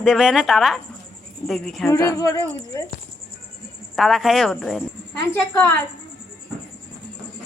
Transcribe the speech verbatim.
দেবে না তারা দেখবি খানা তারা খাইয়ে উঠবে।